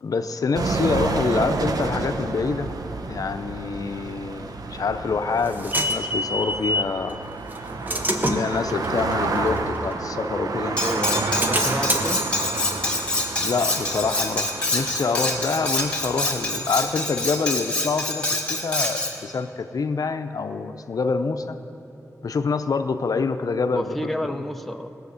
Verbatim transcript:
بس نفسي اروح اللي عارف انت الحاجات البعيدة، يعني مش عارف الواحات بشوف ناس بيصوروا فيها، اللي هي الناس اللي بتعمل الفلوج بتاعت السفر وكده. لا بصراحة ما رحت. نفسي اروح دهب ونفسي اروح ال- عارف انت الجبل اللي بيطلعوا كده في الشتاء في سانت كاترين باين او اسمه جبل موسى. بشوف ناس برضو طالعينه كده هو جبل في جبل موسى اه